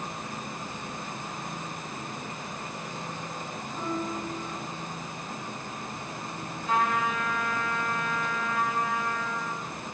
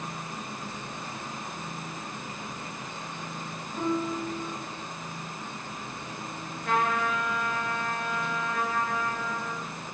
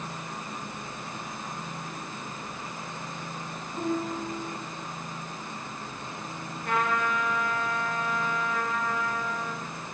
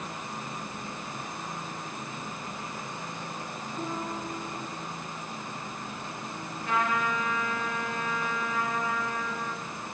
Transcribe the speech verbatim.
(no speech)